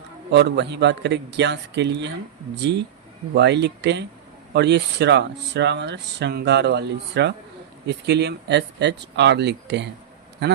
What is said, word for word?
और वहीं बात करें ज्ञास के लिए हम जी वाई लिखते हैं। और ये श्रा, श्रा मतलब श्रृंगार वाली श्रा, इसके लिए हम एस एच आर लिखते हैं, है ना।